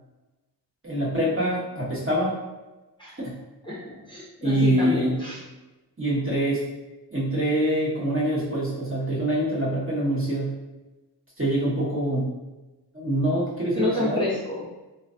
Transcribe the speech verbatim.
En la prepa apestaba Así también. y, y entré, entré como un año después, o sea, dejé un año entre la prepa y la universidad. Ya llegué un poco, no quiero decir No tan oxidado, fresco.